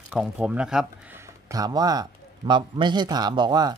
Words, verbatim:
ของผมนะครับถามว่ามาไม่ใช่ถามบอกว่า